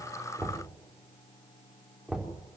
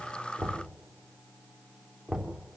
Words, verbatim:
(no speech)